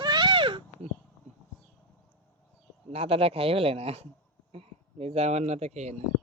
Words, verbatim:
নাতাটা খাই ফেলে না, নিজে আমার নাতে খেয়ে না।